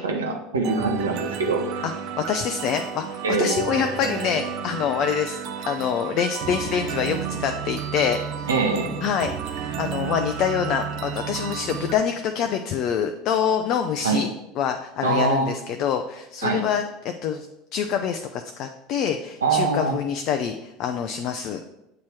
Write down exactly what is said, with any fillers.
たいなという感じなんですけど。あ、私ですね。まあ、えー、私もやっぱりね、あのあれです。あの電子電子レンジはよく使っていて、えー、はい。あのまあ、似たような、私もむしろ豚肉とキャベツとの蒸しは、はい、あのやるんですけど、それは、はい、えっと、中華ベースとか使って中華風にしたりあのします。